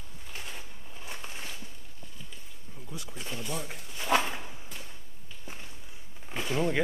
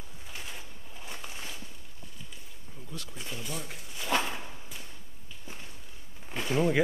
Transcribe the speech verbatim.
It goes quite far back. You can only get